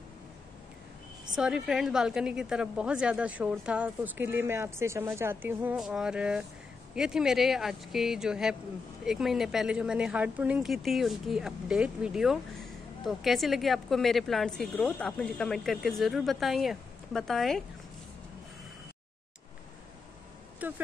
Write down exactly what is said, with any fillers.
Sorry friends, balcony की तरफ बहुत ज़्यादा शोर था तो उसके लिए मैं आपसे क्षमा चाहती हूँ। और ये थी मेरे आज की जो है एक महीने पहले जो मैंने हार्ड प्रूनिंग की थी उनकी अपडेट वीडियो। तो कैसी लगी आपको मेरे प्लांट्स की ग्रोथ, आप मुझे कमेंट करके ज़रूर बताइए बताएं। तो